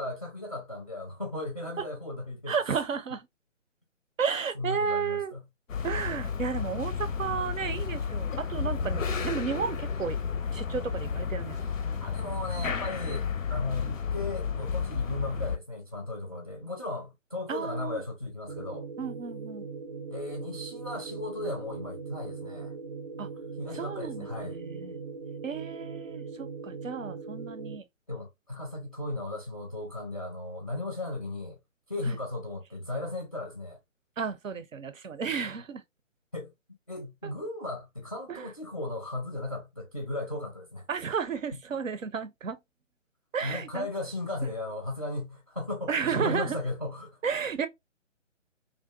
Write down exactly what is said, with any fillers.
客いなかったんで、あの選びたい放題でえー、いやでも大阪ねいいですよ。あとなんかね、でも日本結構出張とかで行かれてるんですか？あでもね、やっぱりあので栃木群馬くらいですね、一番遠いところで。もちろん東京とか名古屋はしょっちゅう行きますけど、うんうんうん、えー、西は仕事ではもう今行ってないですね。あ、東ばっかりですね。はい。えー、そっか、じゃあそんなに。でも高崎遠いのは私も同感で、あの何も知らない時に経費浮かそうと思って在来線行ったらですね。あ、そうですよね、私までえ、え、群馬って関東地方のはずじゃなかったっけぐらい遠かったですね。あ、そうです、そうです、なんか。もう帰りは新幹線で、あの、さすがに、あの、思いましたけど。いや